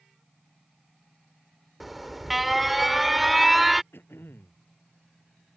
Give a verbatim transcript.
(no speech)